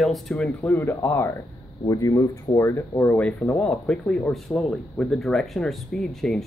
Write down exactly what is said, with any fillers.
Details to include are: would you move toward or away from the wall, quickly or slowly? Would the direction or speed change